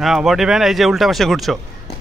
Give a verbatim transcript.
হ্যাঁ body pan এই যে উল্টা পাশে ঘুরছো